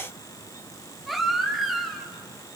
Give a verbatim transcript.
(no speech)